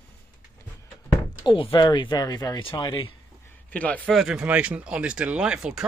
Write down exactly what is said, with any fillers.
All very, very, very tidy. If you'd like further information on this delightful car,